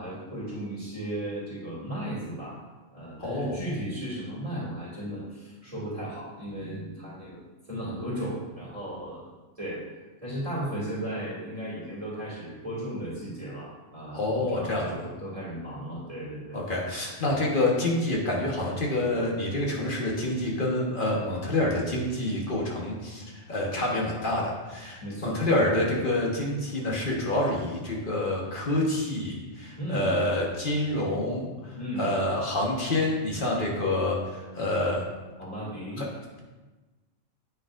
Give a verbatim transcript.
还会种一些这个麦子吧，呃，但是具哦。体是什么麦我还真的说不太好，因为它那个分了很多种，然后对，但是大部分现在应该已经都开始播种的季节了，呃，工哦，厂这样子。都都开始忙了，对对对。OK，那这个经济感觉好像这个你这个城市的经济跟，呃，蒙特利尔的经济构成，呃，差别蛮大的。没错。蒙特利尔的这个经济呢，是主要是以这个科技，嗯。呃，金融，嗯。呃，航天，你像这个，呃，航班皮。